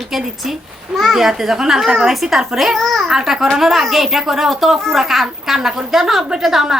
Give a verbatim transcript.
কে দিচ্ছি দিয়াতে যখন আলটা করাইছি তারপরে আলটা করানোর আগে এটা করে অত পুরা কান্না করে দেন বেটা দাও না